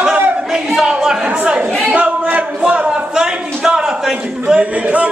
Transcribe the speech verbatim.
Come to me is all I can say. No matter what I think you, God, I thank you for letting me come.